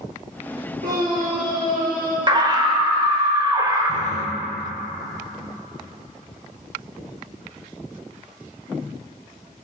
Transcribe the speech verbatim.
(no speech)